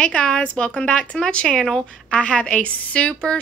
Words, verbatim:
Hey guys, welcome back to my channel. I have a super